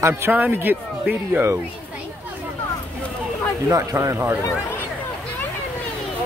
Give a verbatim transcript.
I'm trying to get video. You're not trying hard enough.